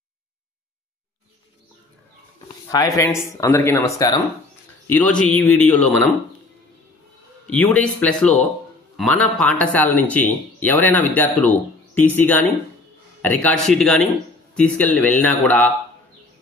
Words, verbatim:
Hi friends, అందరికీ నమస్కారం. ఈరోజు ఈ వీడియోలో మనం యూడేస్ ప్లస్లో మన పాఠశాల నుంచి ఎవరైనా విద్యార్థులు టీసీ కానీ రికార్డ్ షీట్ కానీ తీసుకెళ్ళి వెళ్ళినా కూడా